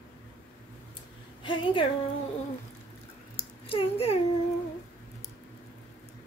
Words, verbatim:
Hey girl, hey girl.